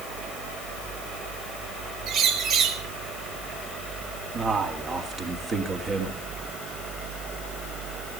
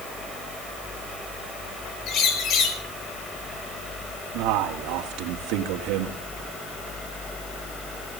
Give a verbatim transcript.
I often think of him.